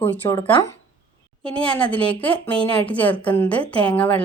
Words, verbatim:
ഒഴിച്ചു കൊടുക്കാം. ഇനി ഞാൻ അതിലേക്ക് മെയിനായിട്ട് ചേർക്കുന്നത് തേങ്ങ വെള്ളം